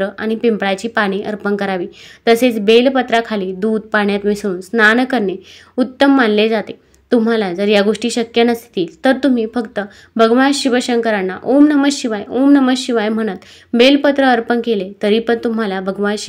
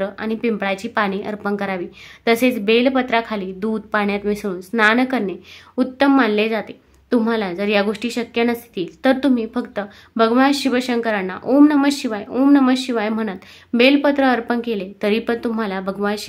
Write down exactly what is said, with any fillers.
आणि पिंपळाची पाने अर्पण करावी। तसेच बेलपत्राखाली दूध पाण्यात मिसळून स्नान करणे उत्तम मानले जाते। तुम्हाला जर या गोष्टी शक्य नसतील तर तुम्ही फक्त भगवान शिवशंकरांना ओम नमः शिवाय ओम नमः शिवाय म्हणत बेलपत्र अर्पण केले तरी पण तुम्हाला भगवान